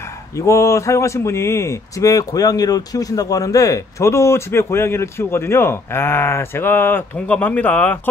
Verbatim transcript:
이거 사용하신 분이 집에 고양이를 키우신다고 하는데 저도 집에 고양이를 키우거든요. 아, 제가 동감합니다.